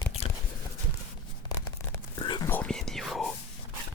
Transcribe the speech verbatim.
Le premier niveau